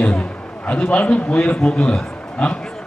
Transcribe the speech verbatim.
அது பாட்டு போயிட போக்குல